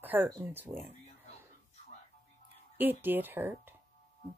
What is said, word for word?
curtains with. It did hurt,